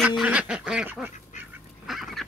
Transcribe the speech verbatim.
(no speech)